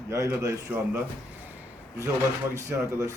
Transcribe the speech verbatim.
Yayladayız şu anda. Bize ulaşmak isteyen arkadaşlar